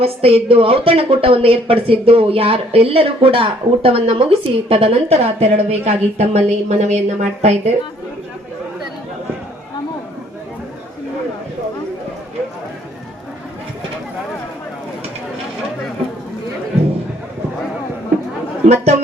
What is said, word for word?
ವ್ಯವಸ್ಥೆ ಇದ್ದು ಔತಣಕೂಟವನ್ನು ಏರ್ಪಡಿಸಿದ್ದು ಯಾರು ಎಲ್ಲರೂ ಕೂಡ ಊಟವನ್ನ ಮುಗಿಸಿ ತದನಂತರ ತೆರಳಬೇಕಾಗಿ ತಮ್ಮಲ್ಲಿ ಮನವಿಯನ್ನ ಮಾಡ್ತಾ ಇದ್ದೇವೆ. ಮತ್ತೊಮ್ಮೆ